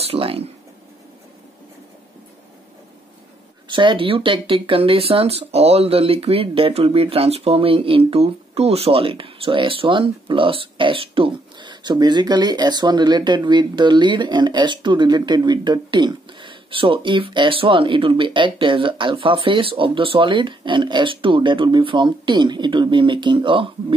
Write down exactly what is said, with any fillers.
line. So at eutectic conditions, all the liquid that will be transforming into two solid. So S one plus S two. So basically S one related with the lead and S two related with the tin. So if S one, it will be act as alpha phase of the solid, and S two, that will be from tin, it will be making a